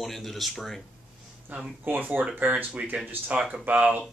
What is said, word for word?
going into the spring. Um, going forward to Parents Weekend, just talk about